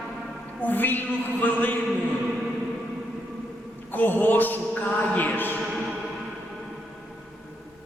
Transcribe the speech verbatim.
у вільну хвилину. Кого шукаєш?